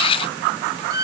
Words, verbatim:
(no speech)